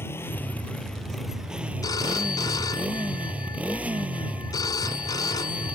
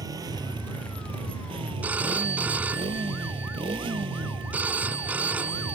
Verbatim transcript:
(no speech)